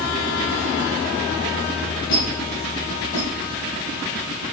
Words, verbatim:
(no speech)